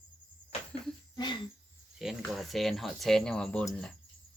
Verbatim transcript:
เซนกว่าเซนหอดเซนยังว่าบุญแหละ